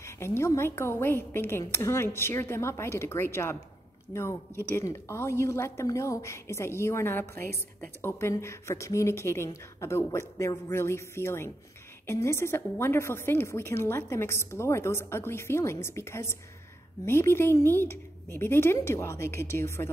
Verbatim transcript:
And you might go away thinking, oh, I cheered them up, I did a great job. No, you didn't. All you let them know is that you are not a place that's open for communicating about what they're really feeling. And this is a wonderful thing if we can let them explore those ugly feelings, because maybe they need, maybe they didn't do all they could do for the